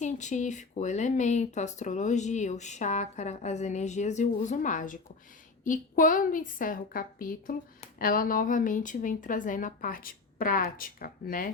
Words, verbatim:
científico, o elemento, a astrologia, o chakra, as energias e o uso mágico. E quando encerra o capítulo, ela novamente vem trazendo a parte prática, né?